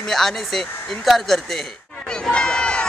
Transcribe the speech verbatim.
में आने से इनकार करते हैं।